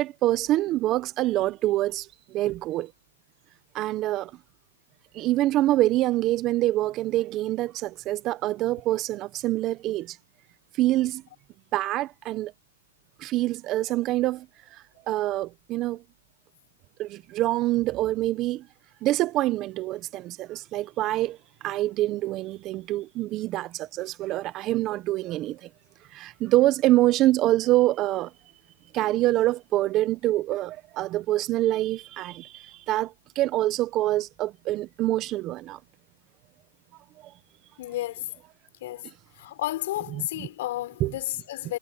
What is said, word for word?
that person works a lot towards their goal. And uh, even from a very young age, when they work and they gain that success, the other person of similar age feels bad and feels uh, some kind of uh, you know wronged, or maybe disappointment towards themselves, like why I didn't do anything to be that successful, or I am not doing anything. Those emotions also uh, carry a lot of burden to uh, uh, the personal life, and that can also cause a, an emotional burnout. Yes, yes. Also, see, uh, this is very